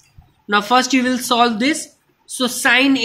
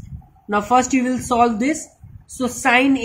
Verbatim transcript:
Now first you will solve this. So sine